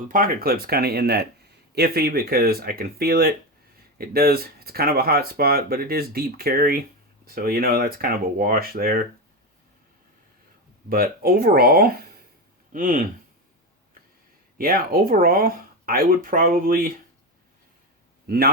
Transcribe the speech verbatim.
The pocket clip's kind of in that iffy because I can feel it. It does, it's kind of a hot spot, but it is deep carry. So, you know, that's kind of a wash there. But overall, mm, yeah, overall, I would probably not